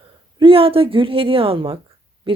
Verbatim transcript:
Rüyada gül hediye almak,